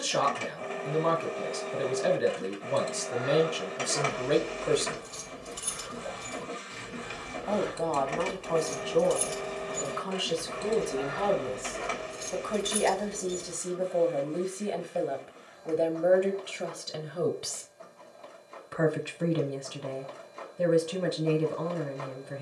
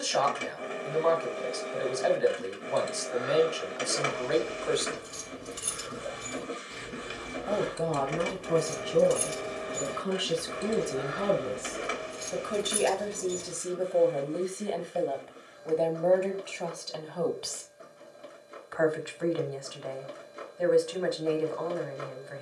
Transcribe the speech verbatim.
shop now in the marketplace, but it was evidently once the mansion of some great person. Oh God, not a course of joy, but conscious cruelty and hardness. But could she ever cease to see before her Lucy and Philip, with their murdered trust and hopes? Perfect freedom yesterday. There was too much native honor in him for